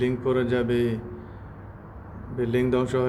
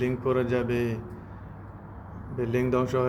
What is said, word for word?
building পড়ে যাবে, building ধ্বংস